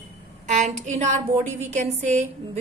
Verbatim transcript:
And in our body we can say